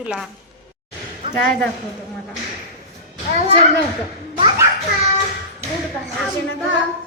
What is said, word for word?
तुला काय दाखवतो मला चल नव्हतं